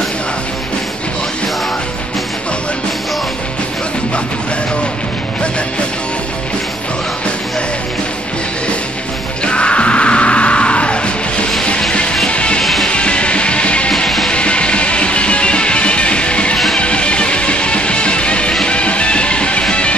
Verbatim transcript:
(no speech)